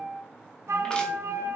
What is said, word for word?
(no speech)